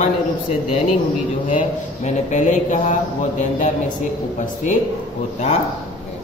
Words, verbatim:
सामान्य रूप से दैनी होंगी जो है मैंने पहले ही कहा वो देनदार में से उपस्थित होता